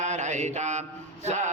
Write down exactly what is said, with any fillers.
रहिता